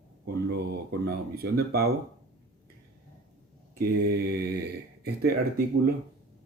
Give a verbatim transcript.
con, lo, con la omisión de pago que este artículo